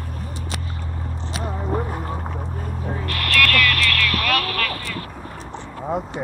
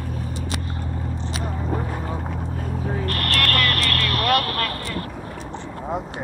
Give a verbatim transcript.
Okay.